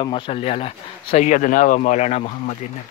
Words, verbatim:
सल्ली अला सय्यदना व मौलाना मुहम्मदिन।